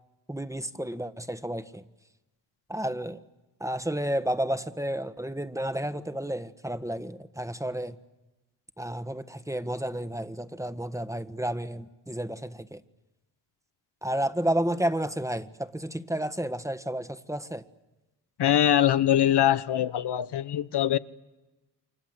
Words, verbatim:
খুবই মিস করি বাসায় সবাইকে। আর আসলে বাবা মার সাথে অনেকদিন না দেখা করতে পারলে খারাপ লাগে। ঢাকা শহরে আহ ভাবে থাকে মজা নাই ভাই, যতটা মজা ভাই গ্রামে নিজের বাসায় থাকে। আর আপনার বাবা মা কেমন আছে ভাই? সবকিছু ঠিকঠাক আছে? বাসায় সবাই সুস্থ আছে? হ্যাঁ, আলহামদুলিল্লাহ সবাই ভালো আছেন। তবে